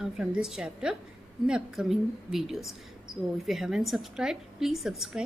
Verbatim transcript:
uh, from this chapter in the upcoming videos. So if you haven't subscribed, please subscribe.